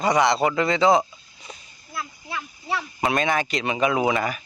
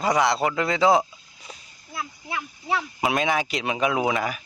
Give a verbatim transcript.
ภาษาคนด้วยพี่โต้ยำยำยำมันไม่น่ากินมันก็รู้นะ